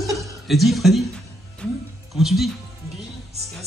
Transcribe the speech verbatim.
Freddy, Freddy, comment tu dis?